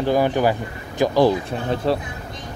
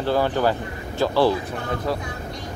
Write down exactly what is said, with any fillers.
刚刚这晚就哦，全开车。